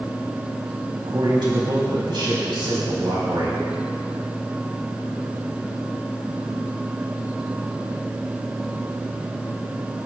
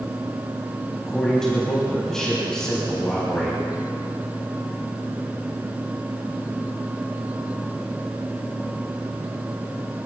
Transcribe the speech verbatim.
According to the booklet, the ship was simple to operate.